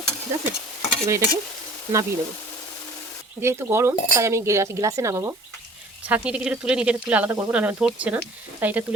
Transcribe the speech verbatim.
ঠিক আছে, এবার এটাকে নামিয়ে নেবো। যেহেতু গরম তাই আমি গ্লাসে নামাবো। ছাঁকনিটা কিছুটা তুলে নিতে, এটা তুলে আলাদা করবো না, ধরছে না, তাই এটা তুলে